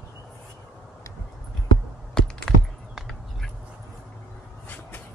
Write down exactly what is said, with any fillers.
(no speech)